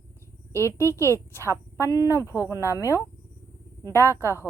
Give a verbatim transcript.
এটিকে ছাপ্পান্ন ভোগ নামেও ডাকা হয়।